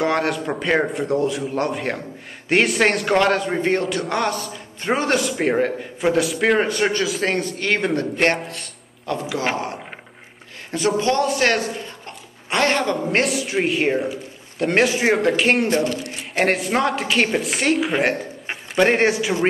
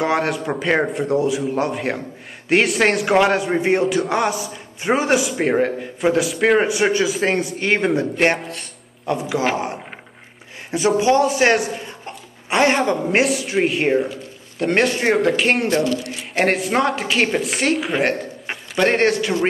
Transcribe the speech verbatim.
God has prepared for those who love him. These things God has revealed to us through the Spirit, for the Spirit searches things, even the depths of God. And so Paul says, I have a mystery here, the mystery of the kingdom, and it's not to keep it secret, but it is to